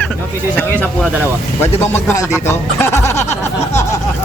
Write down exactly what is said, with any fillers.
Yung piso isang, yung sampu na dalawa. Pwede bang magmahal dito?